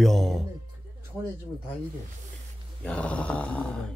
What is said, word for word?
야. 촌에 집은 다 이래. 야.